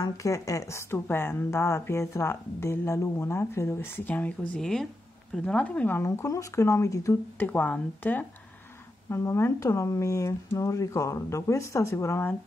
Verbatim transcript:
anche è stupenda, la pietra della luna, credo che si chiami così, perdonatemi ma non conosco i nomi di tutte quante, al momento non mi non ricordo. Questa sicuramente